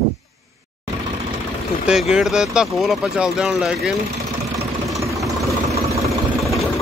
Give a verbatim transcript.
ਉੱਤੇ ਗੇਟ ਦਾ ਦਿੱਤਾ ਖੋਲ, ਆਪਾਂ ਚੱਲਦੇ ਹਾਂ ਹੁਣ ਲੈ ਕੇ ਇਹਨੂੰ।